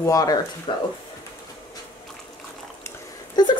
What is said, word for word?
water to both. This looks